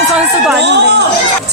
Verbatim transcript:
선수도 아닌데.